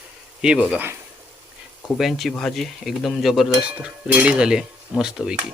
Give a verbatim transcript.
ही बघा, खुब्यांची भाजी एकदम जबरदस्त रेडी झाली आहे मस्तपैकी.